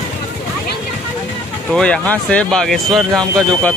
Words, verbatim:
तो यहाँ से बागेश्वर धाम का जो